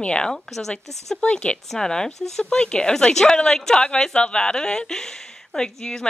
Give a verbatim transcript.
me out because I was like, this is a blanket. It's not arms. This is a blanket. I was like trying to like talk myself out of it. Like use my